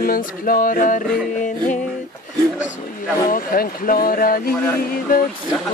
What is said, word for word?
Mens klara renhet, så jag kan klara livet.